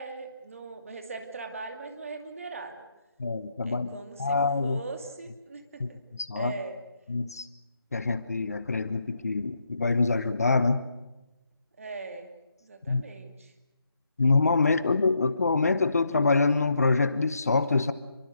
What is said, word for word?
é, não recebe trabalho, mas não é remunerado. É, É trabalho como se fosse. salário, É, que a gente acredita que vai nos ajudar, né? é, exatamente. Normalmente, eu- atualmente eu estou trabalhando num projeto de software, sabe?